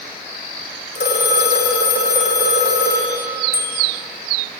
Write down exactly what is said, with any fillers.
(no speech)